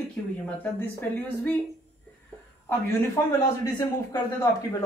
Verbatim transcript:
लिखी हुई है, मतलब दिस वैल्यू इज v। अब यूनिफॉर्म वेलोसिटी से मूव करते तो आपकी